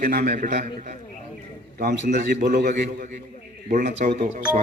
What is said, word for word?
क्या नाम है बेटा? रामचंद्र जी बोलोगे, बोलना चाहो तो स्वागत।